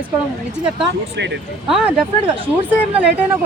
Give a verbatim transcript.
నిజం చెప్తా డెఫినెట్గా షూట్స్ ఏమైనా లేట్ అయినా